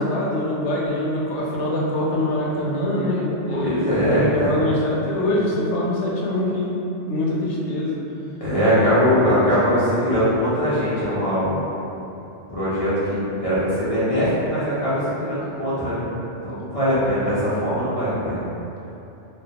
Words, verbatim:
lá do Uruguai, que eu lembro a final da Copa no Maracanã, né? Pois Ele é, levou a cara. Manchester até hoje, você fala um sete a um aqui, com muita tristeza. É, acabou, acabou se virando contra a gente. É uma, um projeto que era para ser benéfico, mas acaba se virando contra, né? Então não vale a pena. Dessa forma não vale a pena.